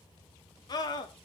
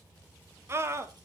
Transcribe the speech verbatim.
Ah!